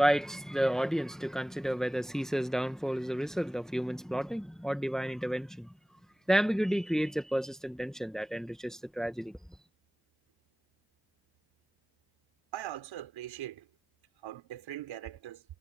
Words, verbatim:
Invites the audience to consider whether Caesar's downfall is the result of humans plotting or divine intervention. The ambiguity creates a persistent tension that enriches the tragedy. I also appreciate how different characters